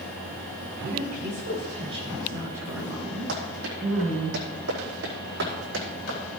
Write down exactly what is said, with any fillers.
I'm at peace with tension. It's not too long. Mm.